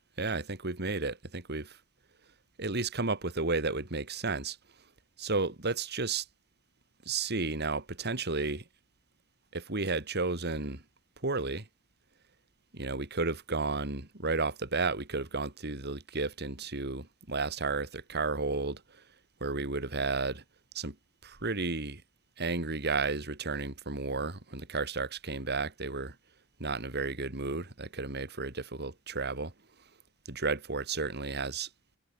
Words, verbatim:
Yeah, I think we've made it. I think we've at least come up with a way that would make sense. So let's just see now, potentially, if we had chosen poorly, you know, we could have gone right off the bat, we could have gone through the gift into Last Hearth or Carhold, where we would have had some pretty angry guys returning from war. When the Karstarks came back, they were not in a very good mood. That could have made for a difficult travel. The Dreadfort certainly has